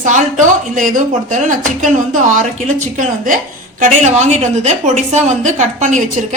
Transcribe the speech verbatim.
சால்ட்டோ இல்லை எதுவும் பொறுத்தவரை நான் சிக்கன் வந்து ஆறு கிலோ சிக்கன் வந்து கடையில் வாங்கிட்டு வந்தது பொடிசாக வந்து கட் பண்ணி வச்சுருக்கேன்.